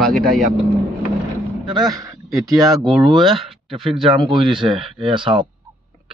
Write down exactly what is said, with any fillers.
ভাগিটা ইয়াত এতিয়া গৰুৱে ট্ৰেফিক জাম কৰি দিছে এয়া চাওক